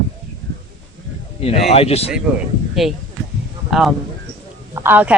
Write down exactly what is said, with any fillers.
you know, hey, I just... Hey, boy. Hey. Um, okay.